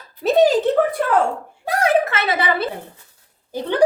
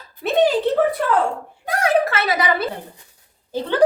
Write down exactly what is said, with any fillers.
মিমি কি করছো? না এরকম খাই না, দাঁড়াও আমি এগুলো